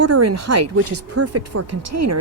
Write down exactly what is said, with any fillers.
shorter in height, which is perfect for containers.